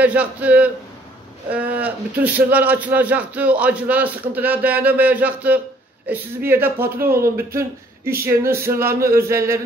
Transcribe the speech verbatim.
Açılacaktı, bütün sırlar açılacaktı, acılara, sıkıntılara dayanamayacaktı. E siz bir yerde patron olun, bütün iş yerinin sırlarını, özellerini